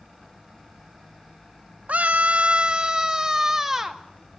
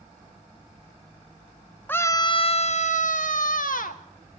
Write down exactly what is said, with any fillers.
(no speech)